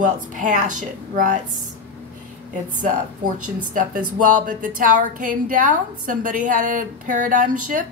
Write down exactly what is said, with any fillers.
Well, it's passion, right? It's, it's uh, fortune stuff as well. But the tower came down. Somebody had a paradigm shift.